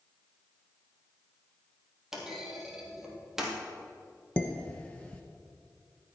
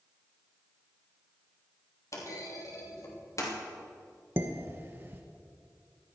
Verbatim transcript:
(no speech)